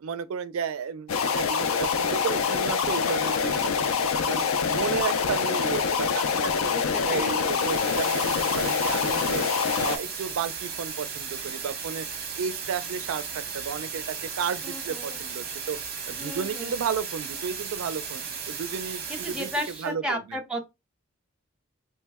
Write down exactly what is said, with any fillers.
মনে করেন যে এম মনে একটা একটু বাল্কি ফোন পছন্দ করি বা ফোনের এইজটা আসলে শার্প থাকতে হবে। অনেকের কাছে কার্ভ ডিসপ্লে পছন্দ হচ্ছে। তো দুজনেই কিন্তু ভালো ফোন, দুটোই কিন্তু ভালো ফোন। তো দুজনেই কিন্তু কিন্তু দুই জনের যেটার থেকে ভালো সাথে বলবেন। আপনার পছ